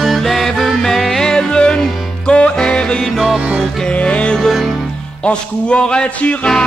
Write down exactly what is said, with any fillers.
Lave maden, gå ærinder på gaden og skure til